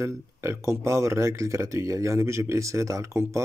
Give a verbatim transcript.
الكومبا والراجل جراتوية، يعني بيجي بقيس هيدا على الكومبا